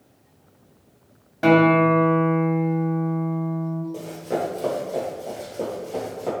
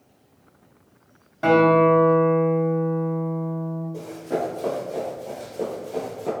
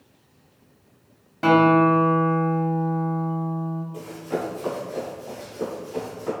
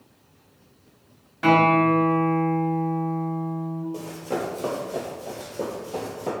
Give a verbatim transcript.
(no speech)